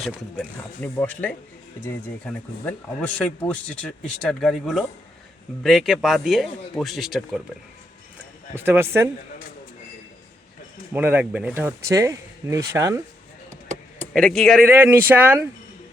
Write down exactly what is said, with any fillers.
খুঁজবেন, আপনি বসলে যে যে এখানে খুঁজবেন। অবশ্যই পোস্ট স্টার্ট গাড়িগুলো ব্রেকে পা দিয়ে পোস্ট স্টার্ট করবেন, বুঝতে পারছেন? মনে রাখবেন এটা হচ্ছে নিশান। এটা কি গাড়ি রে? নিশান।